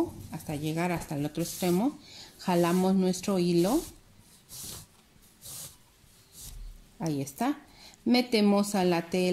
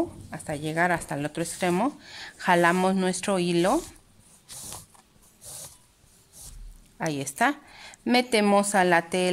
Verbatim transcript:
hasta llegar hasta el otro extremo. Jalamos nuestro hilo. Ahí está. Metemos a la tela